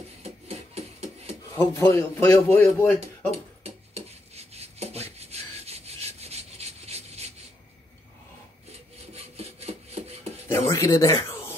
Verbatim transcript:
Oh boy, oh boy, oh boy, oh boy. Oh. Boy. They're working in there.